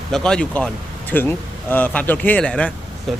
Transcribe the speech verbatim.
แล้วก็อยู่ก่อนถึงฟาร์มจระเข้แหละนะสวน